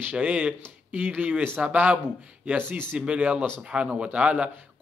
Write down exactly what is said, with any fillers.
yeye ili iwe sababu ya sisi mbele ya Allah subhanahu wa ta'ala